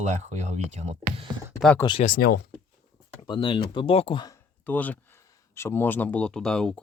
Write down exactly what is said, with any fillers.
легко його витягнути. Також я зняв панельну пибоку, теж, щоб можна було туди